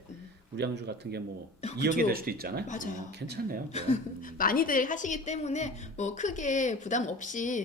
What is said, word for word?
우리 양주 같은 게 뭐 이억이 될 수도 있잖아요. 맞아요. 어, 괜찮네요. 음. 많이들 하시기 때문에 뭐 크게 부담 없이